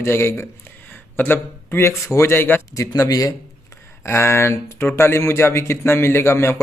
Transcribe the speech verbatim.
जाएगा, मतलब to x हो जाएगा जितना भी है। एंड टोटली मुझे अभी कितना मिलेगा मैं आपको